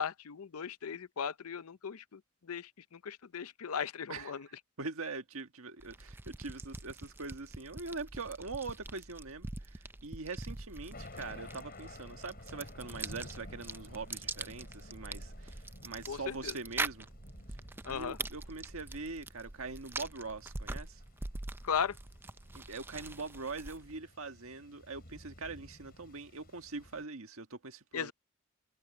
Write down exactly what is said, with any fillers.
parte um, dois, três e quatro e eu nunca estudei, nunca estudei as pilastras romanas. Pois é, eu tive, tive, eu, eu tive essas, essas coisas assim. Eu, eu lembro que eu, uma ou outra coisinha eu lembro. E recentemente, cara, eu tava pensando, sabe que você vai ficando mais velho, você vai querendo uns hobbies diferentes, assim, mais, mais só certeza. Você mesmo. Uhum. Eu, eu comecei a ver, cara, eu caí no Bob Ross, conhece? Claro. Eu caí no Bob Ross, eu vi ele fazendo, aí eu pensei, cara, ele ensina tão bem, eu consigo fazer isso, eu tô com esse plano.